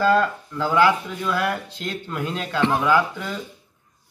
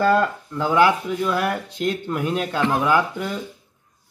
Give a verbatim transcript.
का नवरात्र जो है चैत महीने का नवरात्र